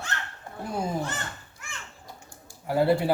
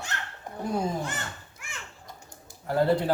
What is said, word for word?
อืมอะไรได้พี่น้อง